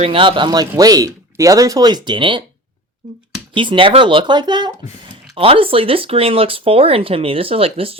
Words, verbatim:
up, I'm like, wait, the other toys didn't? He's never looked like that? Honestly, this green looks foreign to me. This is like, this